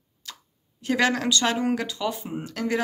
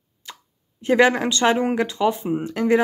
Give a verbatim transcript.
Hier werden Entscheidungen getroffen. Entweder